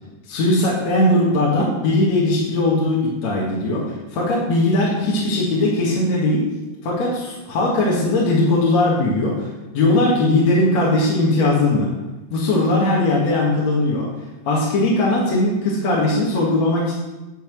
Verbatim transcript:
Suyu saklayan gruplardan biriyle ilişkili olduğu iddia ediliyor. Fakat bilgiler hiçbir şekilde kesin de değil. Fakat halk arasında dedikodular büyüyor. Diyorlar ki liderin kardeşi imtiyazlı mı? Bu sorular her yerde yankılanıyor. Askeri kanat senin kız kardeşini sorgulamak